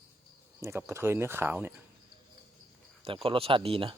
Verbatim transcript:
นี่กับกระเทยเนื้อขาวเนี่ยแต่ก็รสชาติดีนะ